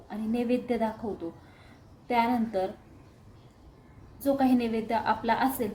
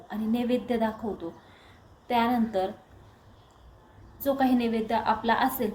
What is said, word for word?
आणि नैवेद्य दाखवतो. त्यानंतर जो काही नैवेद्य आपला असेल